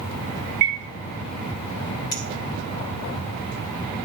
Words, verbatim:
(no speech)